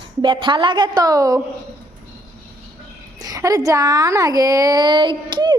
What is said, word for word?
ব্যথা লাগে তো, আরে জান আগে কি